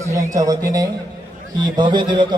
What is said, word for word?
यांच्या वतीने ही भव्य दिव्य